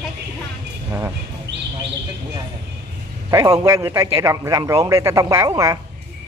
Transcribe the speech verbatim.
À. Thấy hôm qua người ta chạy rầm rầm rộn đây ta thông báo mà.